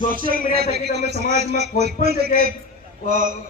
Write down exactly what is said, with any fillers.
social media થકી તમે સમાજમાં કોઈ પણ જગ્યાએ